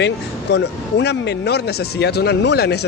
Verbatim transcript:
con una menor necessitat, una nul·la necessitat